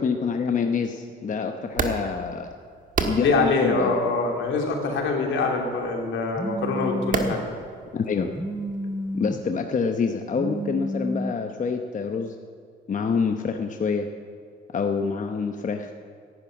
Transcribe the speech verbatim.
يكون عليها مايونيز، ده اكتر حاجه بيليق بيليق عليها عليه. اه اه المايونيز اكتر حاجه بيليق على الب- المكرونه والتونه فعلا. ايوه، بس تبقى اكله لذيذه. او ممكن مثلا بقى شويه رز معاهم فراخ مشويه، او معاهم فراخ